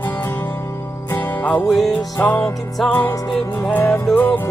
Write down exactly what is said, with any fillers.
I wish honky tonks didn't have no